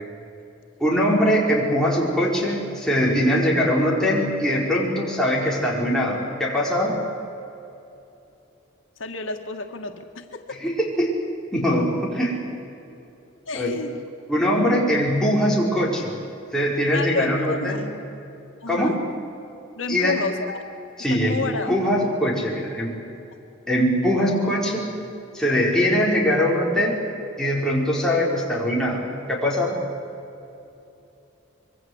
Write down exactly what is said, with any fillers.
Un hombre empuja su coche, se detiene al llegar a un hotel y de pronto sabe que está arruinado. ¿Qué ha pasado? Salió la esposa con otro. No. A ver. Un hombre empuja su coche, se detiene al llegar a un hotel. Ajá. ¿Cómo? Lo Y empuja, o sea, de... está Sí, como varado. empuja su coche, mira, em- empuja su coche, se detiene al llegar a un hotel y de pronto sabe que está arruinado. ¿Qué ha pasado?